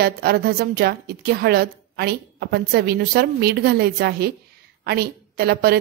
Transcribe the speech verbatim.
त्यात अर्धा चमचा इतकी हळद आणि आपण चवीनुसार मीठ घालायचं आहे आणि त्याला परत